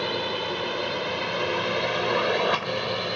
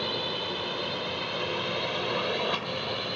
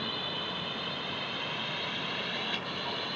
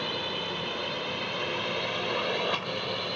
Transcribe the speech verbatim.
(no speech)